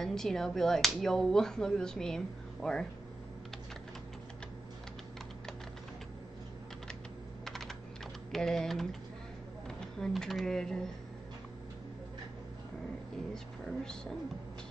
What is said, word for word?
and, you know, be like, yo, look at this meme, or getting one hundred is percent.